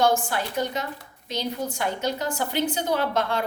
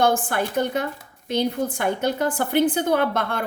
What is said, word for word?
उस साइकिल का, painful cycle का, सफरिंग से तो आप बाहर